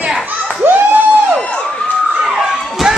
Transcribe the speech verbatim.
Yeah. Woo!